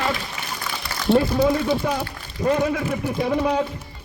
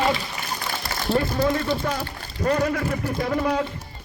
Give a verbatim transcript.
Miss Moni Gupta, four hundred fifty-seven marks.